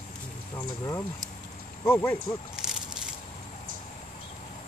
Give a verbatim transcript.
Found the grub. Oh wait, look.